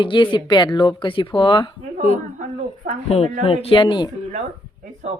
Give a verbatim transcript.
ยี่สิบแปดลบก็สิพอคือหูหูเคียนนี่